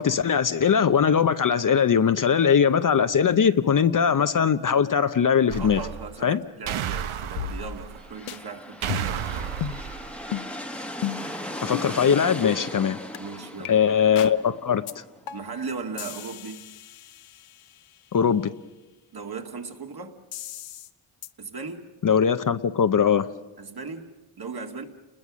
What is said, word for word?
تسالني اسئله وانا اجاوبك على الاسئله دي، ومن خلال الاجابات على الاسئله دي تكون انت مثلا تحاول تعرف اللعب اللي في دماغي، فاهم؟ افكر في اي لاعب. ماشي تمام. آه فكرت. محلي ولا اوروبي؟ اوروبي. دوريات خمسه كبرى؟ اسباني؟ دوريات خمسه كبرى اه. اسباني؟ دوري اسباني؟